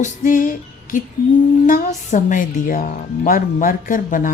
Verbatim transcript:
उसने कितना समय दिया, मर मर कर बना